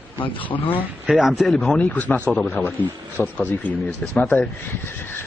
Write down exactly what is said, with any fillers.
ما يخونها هي عم تقلب هونيك وسمعت صوتها بالهواء كيف صوت القذيفة يميز سمعتها